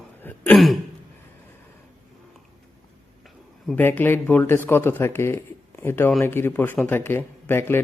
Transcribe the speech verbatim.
Backlight voltage কত থাকে, এটা অনেকেরই প্রশ্ন থাকে। ব্যাকলাইট